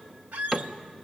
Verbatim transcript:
(no speech)